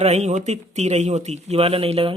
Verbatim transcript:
रही होती, ती रही होती, ये वाला नहीं लगाएंगे।